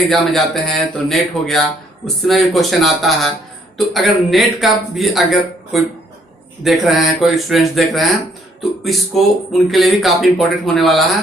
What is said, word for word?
Exam में जाते हैं तो नेट हो गया, उसमें भी क्वेश्चन आता है। तो अगर नेट का भी अगर कोई देख रहे हैं, कोई स्टूडेंट्स देख रहे हैं, तो इसको उनके लिए भी काफी इंपॉर्टेंट होने वाला है।